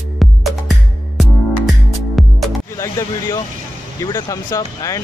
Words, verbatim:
If you like the video, give it a thumbs up and